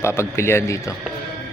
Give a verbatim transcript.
papagpilian dito.